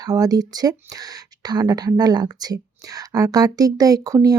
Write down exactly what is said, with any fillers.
হাওয়া দিচ্ছে, ঠান্ডা ঠান্ডা লাগছে। আর কার্তিক দা এক্ষুনি